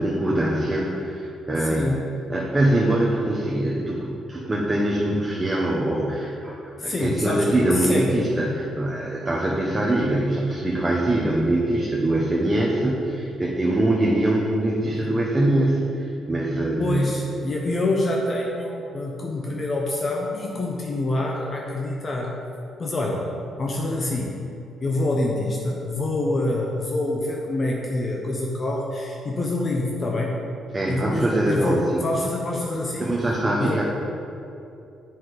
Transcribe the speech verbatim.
da importância. Ah, Sim, ah, mas embora tu consiga, tu, tu te mantenhas muito fiel ao, ao- é sim, assim, olha, sabes que tira um sim, dentista, ah, estás a pensar aí, já percebi que vais ir a um dentista do S N S, eu não iria a um dentista do S N S, mas ah, pois, e eu já tenho eh, como primeira opção e continuar a acreditar. Mas olha, vamos fazer assim. Eu vou ao dentista, vou, eh, vou ver como é que a coisa corre e depois eu ligo-te, está bem? é, Eu, vamos eu, fazer eu então vou, assim. vamos fazer, vamos fazer Então assim. já está, E, obrigado.